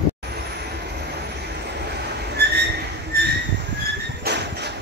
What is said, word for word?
(no speech)